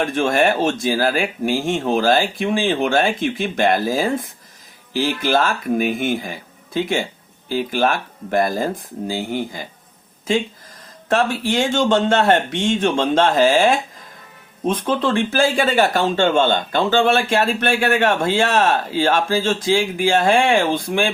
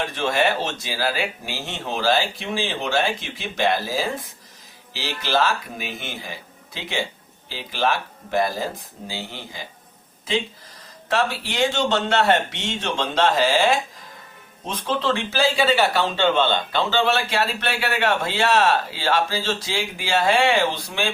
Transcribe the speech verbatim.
जो है वो जेनरेट नहीं हो रहा है। क्यों नहीं हो रहा है? क्योंकि बैलेंस एक लाख नहीं है। ठीक है, एक लाख बैलेंस नहीं है। ठीक, तब ये जो बंदा है बी जो बंदा है उसको तो रिप्लाई करेगा काउंटर वाला। काउंटर वाला क्या रिप्लाई करेगा? भैया आपने जो चेक दिया है उसमें